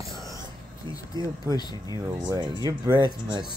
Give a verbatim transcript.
She's still pushing you away. Your breath must